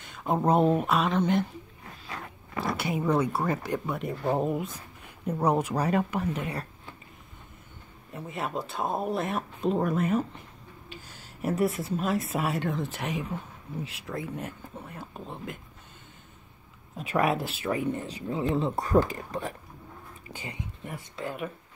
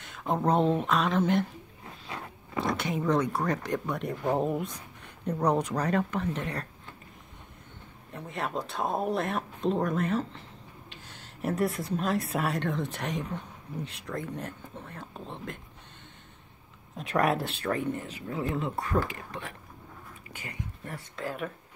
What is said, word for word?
a roll ottoman. I can't really grip it, but it rolls. It rolls right up under there. And we have a tall lamp, floor lamp. And this is my side of the table. Let me straighten that lamp a little bit. I tried to straighten it. It's really a little crooked, but okay, that's better.